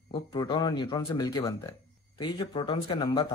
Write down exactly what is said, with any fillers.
वो प्रोटॉन और न्यूट्रॉन से मिलके बनता है। तो ये जो प्रोटॉन्स का नंबर था